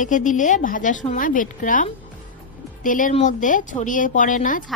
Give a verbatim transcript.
রেখে দিলে ভাজার সময় ব্রেড ক্রাম্ব তেলের মধ্যে ছড়িয়ে পড়ে না।